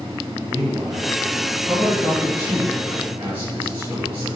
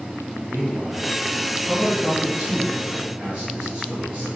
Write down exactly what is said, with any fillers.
Meanwhile, some of the doctor's students asked Missus Phillips